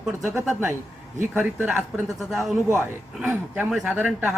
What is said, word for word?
पण जगतच नाही, ही खरी तर आजपर्यंतचा अनुभव आहे. त्यामुळे साधारणतः